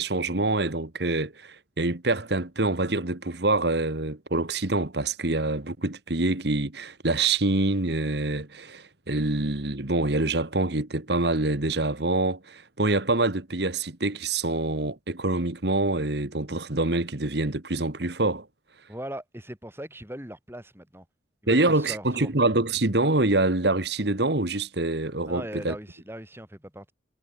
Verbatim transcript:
changements et donc euh, il y a une perte un peu, on va dire, de pouvoir euh, pour l'Occident parce qu'il y a beaucoup de pays qui, la Chine, euh, el- bon, il y a le Japon qui était pas mal euh, déjà avant. Bon, il y a pas mal de pays à citer qui sont économiquement et dans d'autres domaines qui deviennent de plus en plus forts. Voilà, et c'est pour ça qu'ils veulent leur place maintenant. Ils veulent D'ailleurs, que ça l'Occ- leur quand tu tourne. parles d'Occident, il y a la Russie dedans ou juste euh, Ah non, Europe et la peut-être? Russie, la Russie en fait pas partie.